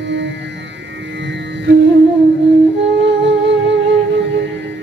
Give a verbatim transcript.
(no speech)